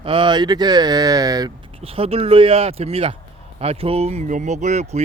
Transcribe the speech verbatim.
아, 이렇게 서둘러야 됩니다. 아, 좋은 묘목을 구입